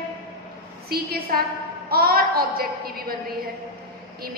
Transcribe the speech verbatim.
सी के साथ और ऑब्जेक्ट की भी बन रही है।